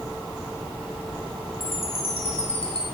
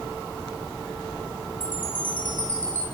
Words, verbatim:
(no speech)